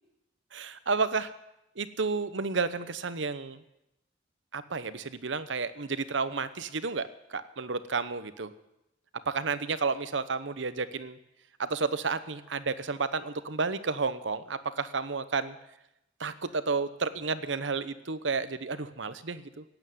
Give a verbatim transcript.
Apakah itu meninggalkan kesan yang, apa ya, bisa dibilang kayak menjadi traumatis gitu nggak, Kak, menurut kamu gitu? Apakah nantinya kalau misal kamu diajakin atau suatu saat nih ada kesempatan untuk kembali ke Hong Kong, apakah kamu akan takut atau teringat dengan hal itu kayak jadi, "Aduh males deh," gitu?